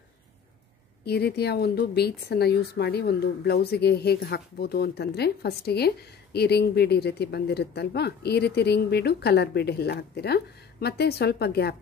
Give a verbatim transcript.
ಈ ರೀತಿಯ ಒಂದು ಬೀಡ್ಸ್ ಅನ್ನು ಯೂಸ್ ಮಾಡಿ ಒಂದು ಬ್ಲೌಸಿಗೆ ಹೇಗೆ ಹಾಕ್ಬೋದು ಅಂತಂದರೆ, ಫಸ್ಟಿಗೆ ಈ ರಿಂಗ್ ಬೀಡ್ ಈ ರೀತಿ ಬಂದಿರುತ್ತಲ್ವಾ, ಈ ರೀತಿ ರಿಂಗ್ ಬೀಡು ಕಲರ್ ಬೀಡ್ ಎಲ್ಲ ಹಾಕ್ತೀರಾ, ಮತ್ತು ಸ್ವಲ್ಪ ಗ್ಯಾಪ್